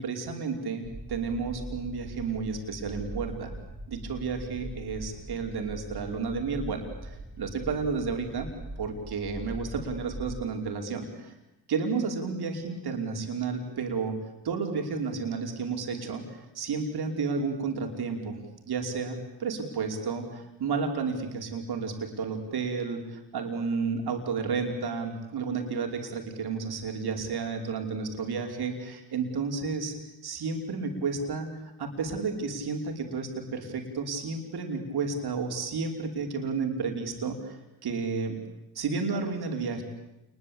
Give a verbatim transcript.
Precisamente tenemos un viaje muy especial en puerta. Dicho viaje es el de nuestra luna de miel. Bueno, lo estoy planeando desde ahorita porque me gusta planear las cosas con antelación. Queremos hacer un viaje internacional, pero todos los viajes nacionales que hemos hecho siempre han tenido algún contratiempo, ya sea presupuesto, mala planificación con respecto al hotel, algún auto de renta, alguna actividad extra que queremos hacer, ya sea durante nuestro viaje. Entonces, siempre me cuesta, a pesar de que sienta que todo esté perfecto, siempre me cuesta o siempre tiene que haber un imprevisto que, si bien no arruina el viaje,